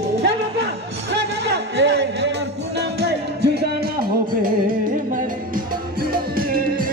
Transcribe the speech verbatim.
जुदा ना हो बे